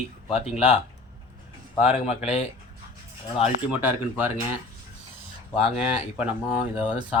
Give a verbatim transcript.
பார்த்தீங்களா? பாருங்கள் மக்களே, எவ்வளோ அல்டிமேட்டாக இருக்குன்னு பாருங்கள். வாங்க இப்போ நம்ம இதை வந்து சா